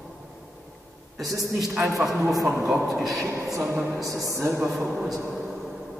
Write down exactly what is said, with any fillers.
Es ist nicht einfach nur von Gott geschickt, sondern es ist selber verursacht.